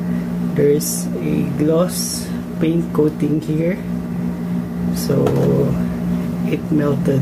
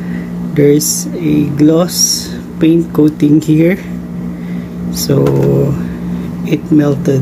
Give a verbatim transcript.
there's a gloss paint coating here, so it melted.